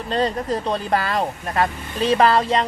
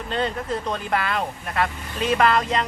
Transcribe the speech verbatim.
หนึ่งก็คือตัวรีบาวนะครับรีบาวยัง